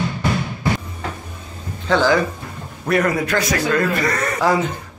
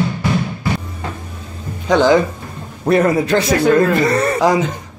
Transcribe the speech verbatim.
Hello, we are in the dressing, dressing room. room. um,